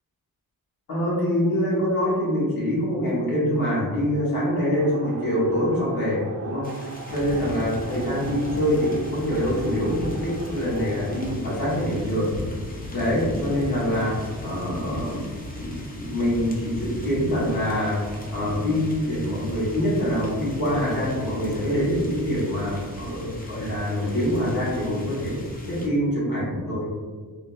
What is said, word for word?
Ờ, thì như anh có nói thì mình chỉ đi có một ngày một đêm thôi mà, đi sáng ngày lên xong rồi chiều tối hôm sau về đúng không? Cho nên rằng là thời gian đi chơi thì cũng không nhiều đâu, chủ yếu mục đích lần này là đi khảo sát thẻ hiện trường. Đấy cho nên rằng là ờ, mình chỉ dự kiến rằng là ờ, đi để mọi người thứ nhất là đi qua Hà Giang mọi người thấy đấy những cái điểm mà ờ, gọi là nổi tiếng của Hà Giang thì mọi người có thể check in chụp ảnh rồi